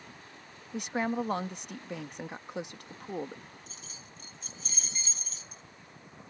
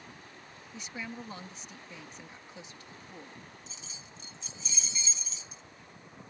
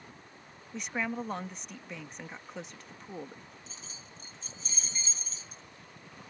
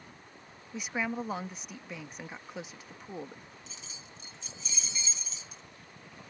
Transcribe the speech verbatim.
We scrambled along the steep banks and got closer to the pool.